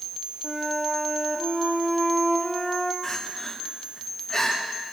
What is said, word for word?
(no speech)